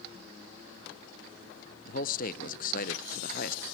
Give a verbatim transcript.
The whole state was excited to the highest.